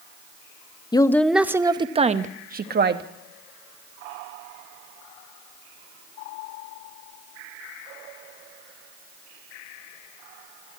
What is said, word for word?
"You'll do nothing of the kind," she cried.